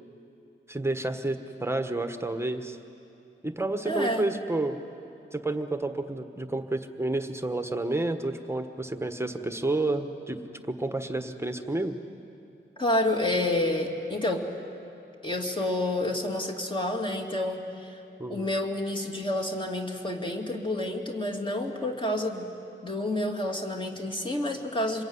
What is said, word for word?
Se deixar ser frágil, eu acho, talvez. E pra você, como é que foi, É, tipo, você pode me contar um pouco do- de como foi, tipo, o início do seu relacionamento, ou, tipo, onde você conheceu essa pessoa, de, tipo, compartilhar essa experiência comigo? claro, é, então, eu sou eu sou homossexual, né? Então, o Uhum. meu início de relacionamento foi bem turbulento, mas não por causa do meu relacionamento em si, mas por causa